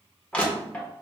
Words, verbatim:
(no speech)